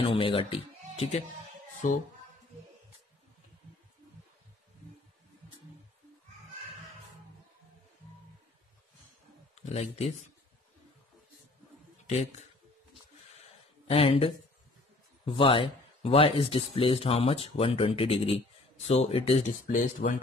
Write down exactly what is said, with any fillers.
Omega T, ठीक है। So like this take and y y is displaced how much, one hundred twenty degree, so it is displaced one